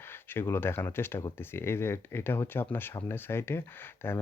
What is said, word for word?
সেগুলো দেখানোর চেষ্টা করতেছি। এই যে এটা হচ্ছে আপনার সামনের সাইডে, তাই আমি